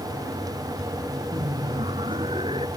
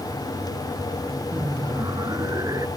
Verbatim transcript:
(no speech)